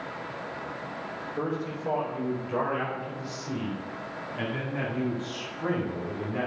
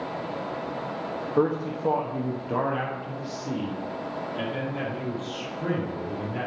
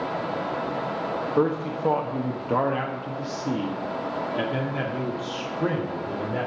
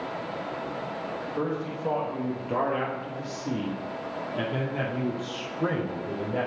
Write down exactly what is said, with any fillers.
First he thought he would dart out into the sea, and then that he would swim with a net